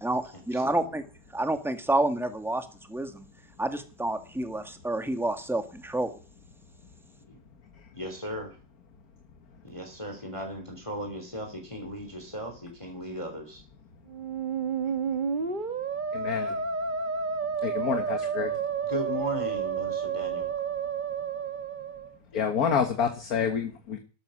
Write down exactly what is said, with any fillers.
And I don't, you know, I don't think I don't think Solomon ever lost his wisdom. I just thought he left or he lost self-control. Yes, sir. Yes, sir. If you're not in control of yourself, you can't lead yourself. You can't lead others. Amen. Hey, good morning, Pastor Greg. Good morning, Minister Daniel. Yeah, one I was about to say, we, we